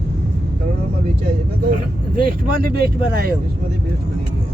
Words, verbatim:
કરોડોમાં વેચાય એટલે તો વેસ્ટમાંથી બેસ્ટ બનાવ્યો વેસ્ટમાંથી બેસ્ટ બની ગયો.